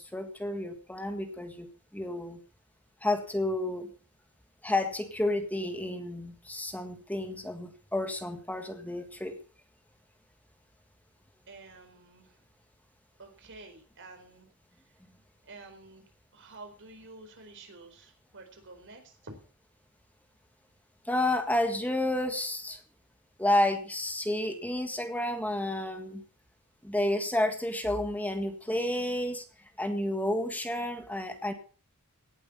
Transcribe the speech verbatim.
structure your plan because you you have to had security in some things of, or some parts of the trip. Uh, I just like see Instagram and they start to show me a new place, a new ocean, a, a